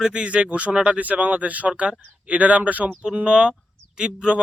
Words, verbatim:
বিবৃতি যে ঘোষণাটা দিচ্ছে বাংলাদেশ সরকার, এটার আমরা সম্পূর্ণ তীব্র